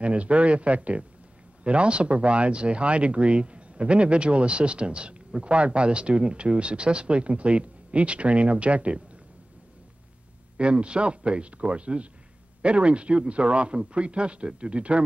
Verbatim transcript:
and is very effective. It also provides a high degree of individual assistance required by the student to successfully complete each training objective. In self-paced courses, entering students are often pre-tested to determine